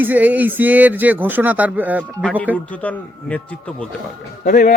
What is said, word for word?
এই সিএর যে ঘোষণা তার বিপক্ষে ঊর্ধ্বতন নেতৃত্ব বলতে পারবে।